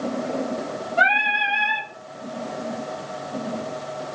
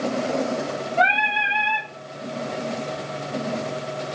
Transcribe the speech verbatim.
(no speech)